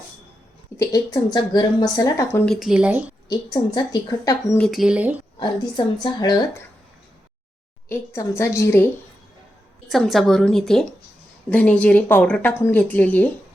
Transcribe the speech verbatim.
इथे एक चमचा गरम मसाला टाकून घेतलेला आहे, एक चमचा तिखट टाकून घेतलेलं आहे, अर्धी चमचा हळद, एक चमचा जिरे, एक चमचा भरून इथे धने जिरे पावडर टाकून घेतलेली आहे।